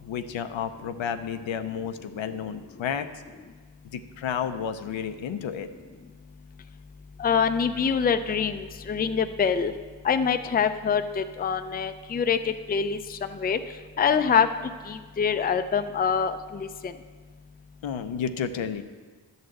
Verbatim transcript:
which are probably their most well known tracks. The crowd was really into it. Uh, Nebula Dreams ring a bell. I might have heard it on a curated playlist somewhere. I'll have to give their album a listen. Mm, you totally.